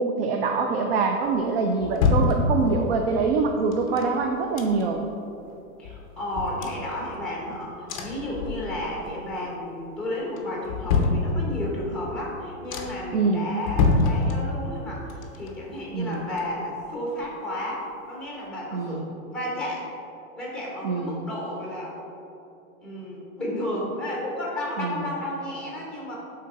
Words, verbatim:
Cụ thể đỏ, thẻ vàng có nghĩa là gì vậy? Tôi vẫn không hiểu về cái đấy nhưng mặc dù tôi coi đá banh rất là nhiều. Ờ, thẻ đỏ, thẻ vàng hả? Ví dụ như là thẻ vàng, tôi lấy một vài trường hợp vì nó có nhiều trường hợp lắm, nhưng mà mình ừ. đã đã giao lưu thôi mà. Thì chẳng hạn như là bà xô xát quá, có nghĩa là bà có sự va chạm, va chạm ở cái mức độ gọi là um, bình thường, nó là cũng có đau đau đau đau nhẹ đó, nhưng mà